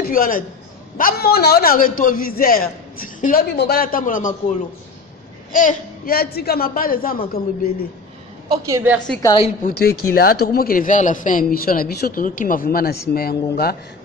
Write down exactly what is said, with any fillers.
Puis on a ba mona on a rétroviseur. Lobi mo bala tamola makolo. Eh, ya tika mabale za makambo belé. Ok, merci Karine pour tout qui là. Tout le monde qui est vers la fin émission na biso tout qui m'a vraiment na sima ya ngonga.